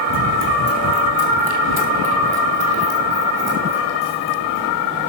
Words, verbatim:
(no speech)